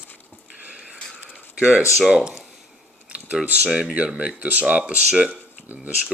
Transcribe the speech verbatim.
Okay, so they're the same. You got to make this opposite, then this